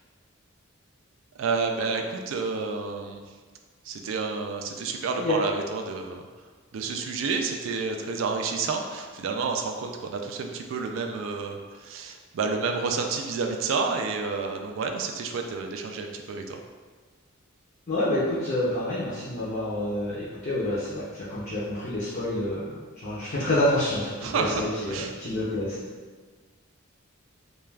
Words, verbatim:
Heu, bah, écoute, hem, c'était, heu, c'était super de parler avec toi de de ce sujet. C'était très enrichissant. Finalement, on se rend compte qu'on a tous un petit peu le même, heu, bah, le même ressenti vis-à-vis de ça et heu, donc ouais, c'était chouette, heu, d'échanger un petit peu avec toi. Ouais, bah, écoute, heu, pareil, merci de m'avoir, heu, écouté. Ouais, c'est vrai, tu as comme tu as compris, les spoils, heu, genre je fais très attention, surtout pour les séries qui, heu, qui me plaisent.